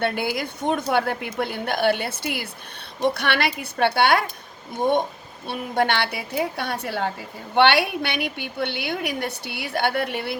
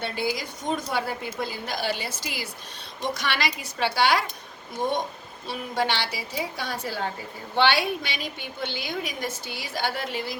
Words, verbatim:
The day is food for the people in the earliest days. वो खाना किस प्रकार वो उन बनाते थे, कहाँ से लाते थे। While many people lived in the cities, other living